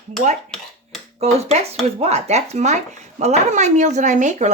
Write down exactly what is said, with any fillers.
what goes best with what. That's my, a lot of my meals that I make are